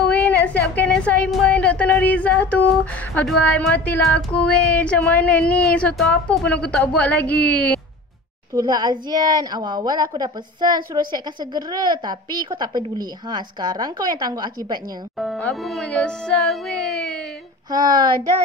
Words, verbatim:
Weh, nak siapkan assignment Doktor Norizah tu. Aduh, ay, matilah aku weh. Macam mana ni? Soto apa pun aku tak buat lagi. Itulah Azian, awal-awal aku dah pesan suruh siapkan segera. Tapi kau tak peduli. Ha, sekarang kau yang tanggung akibatnya. Aku menyesal weh. Ha, dah